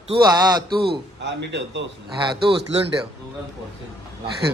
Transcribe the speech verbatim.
तू हा तू हा मी ठेवतो हा तू उचलून ठेव